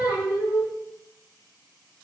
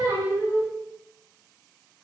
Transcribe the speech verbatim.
(no speech)